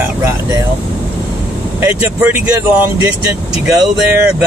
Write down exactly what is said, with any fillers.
out right now. It's a pretty good long distance to go there, but